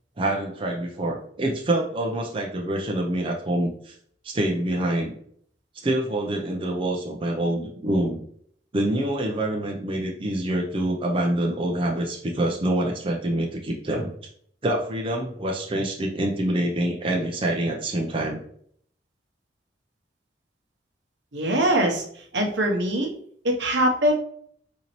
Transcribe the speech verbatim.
I hadn't tried before. It felt almost like the version of me at home stayed behind, still folded into the walls of my old room. The new environment made it easier to abandon old habits because no one expected me to keep them. That freedom was strangely intimidating and exciting at the same time. Yes. And for me, it happened